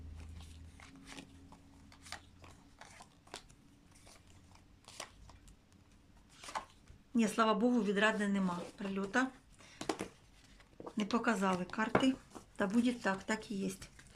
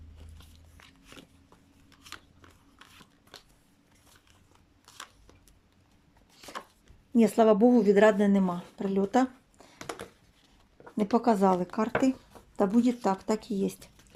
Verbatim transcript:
Ні, слава Богу, відради нема прильота. Не показали карти. Та буде так, так і є.